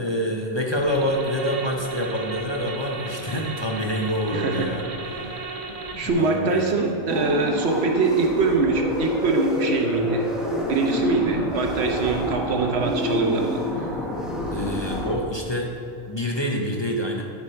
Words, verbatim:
Ee, bekarlar Veda Partisi yapalım dediler ama işte tam bir hangover oldu ya. Şu Mike Tyson e, sohbeti ilk bölüm müydü? İlk bölüm bir şey miydi? Birincisi miydi? Mike Tyson'ın kaplanı falan çalıyorlardı. Ee, o işte birdeydi, birdeydi aynen.